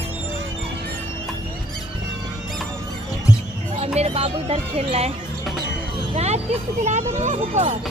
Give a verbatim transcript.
और मेरे बाबू इधर खेल रहा है। रात किसको दिला दो बाबू को।